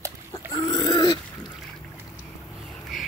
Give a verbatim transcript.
(no speech)